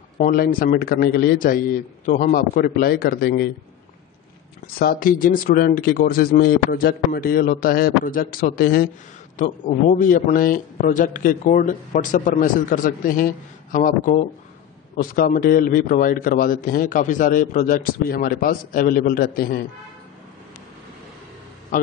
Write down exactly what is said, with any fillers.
Online submit करने के लिए चाहिए तो हम आपको रिप्लाई कर देंगे। साथ ही जिन स्टूडेंट के कोर्सेज़ में प्रोजेक्ट मटेरियल होता है, प्रोजेक्ट्स होते हैं, तो वो भी अपने प्रोजेक्ट के कोड व्हाट्सएप पर मैसेज कर सकते हैं। हम आपको उसका मटेरियल भी प्रोवाइड करवा देते हैं। काफ़ी सारे प्रोजेक्ट्स भी हमारे पास अवेलेबल रहते हैं।